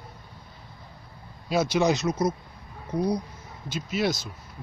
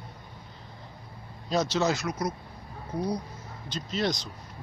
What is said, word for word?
E același lucru cu G P S-ul.